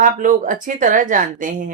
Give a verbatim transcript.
आप लोग अच्छी तरह जानते हैं।